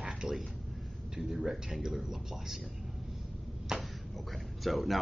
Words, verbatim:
exactly to the rectangular Laplacian. Okay, so now